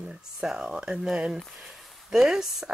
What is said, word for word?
cell. And then this